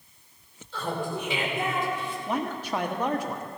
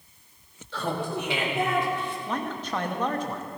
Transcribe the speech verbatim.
Oh, can't that? Why not try the large one?